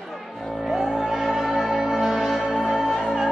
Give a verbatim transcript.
(no speech)